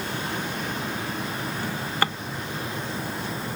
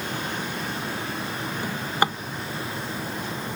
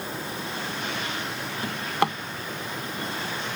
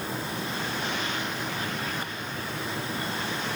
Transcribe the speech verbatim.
(no speech)